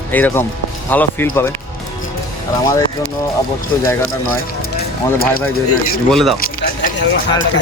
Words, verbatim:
এইরকম ভালো ফিল পাবে। আর আমাদের জন্য অবশ্য জায়গাটা নয়, আমাদের ভাই ভাই যদি বলে দাও